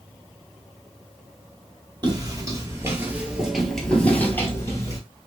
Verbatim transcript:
(no speech)